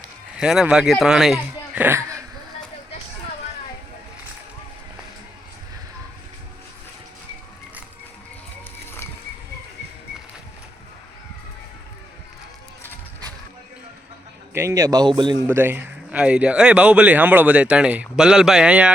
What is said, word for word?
હે ને બાકી ત્રણેય ક્યાં ગયા બાહુબલી ને બધાય આવી રહ્યા? એ બાહુબલી સાંભળો બધા ત્રણેય. ભલ્લાલભાઈ અહીંયા